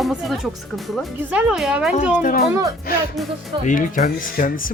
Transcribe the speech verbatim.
olması da çok sıkıntılı. Güzel o ya. Bence onu, onu bırakmada tutalım. Eylül kendisi kendisi